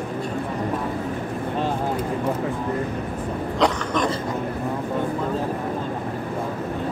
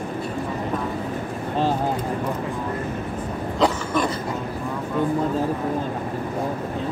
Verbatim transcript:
हाँ हाँ